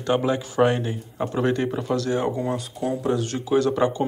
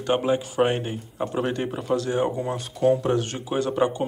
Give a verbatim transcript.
Tá Black Friday. Aproveitei para fazer algumas compras de coisa para comer.